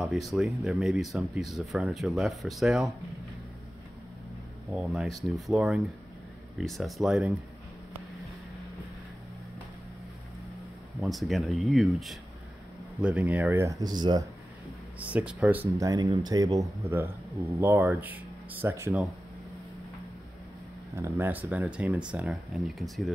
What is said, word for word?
Obviously, there may be some pieces of furniture left for sale. All nice new flooring, recessed lighting. Once again, a huge living area. This is a six-person dining room table with a large sectional and a massive entertainment center, and you can see there's